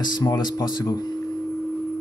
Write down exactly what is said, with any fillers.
as small as possible.